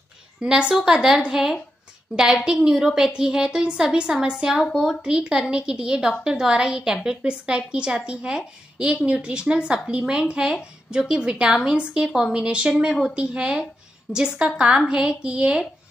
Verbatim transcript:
नसों का दर्द है, डायबिटिक न्यूरोपैथी है, तो इन सभी समस्याओं को ट्रीट करने के लिए डॉक्टर द्वारा ये टैबलेट प्रिस्क्राइब की जाती है। एक न्यूट्रिशनल सप्लीमेंट है जो कि विटामिन्स के कॉम्बिनेशन में होती है, जिसका काम है कि ये